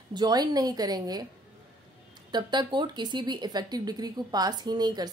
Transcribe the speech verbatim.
join नहीं करेंगे तब तक कोर्ट किसी भी इफेक्टिव डिक्री को पास ही नहीं कर